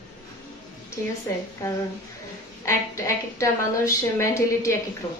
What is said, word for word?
ঠিক আছে, কারণ এক একটা মানুষ মেন্টালিটি এক এক রকম।